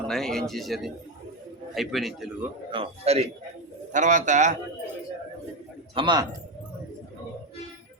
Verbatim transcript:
ఉన్నాయి ఏం చేసేది అయిపోయినాయి తెలుగు సరే తర్వాత అమ్మా